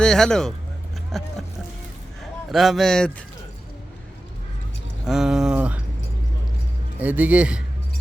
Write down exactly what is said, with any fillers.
Say hello. Rahmet. Uh, এদিকে